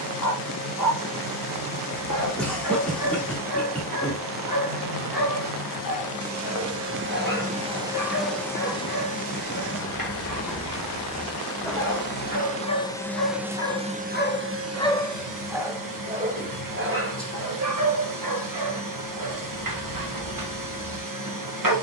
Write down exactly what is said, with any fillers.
(no speech)